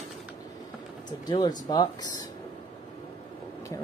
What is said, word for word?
It's a Dillard's box.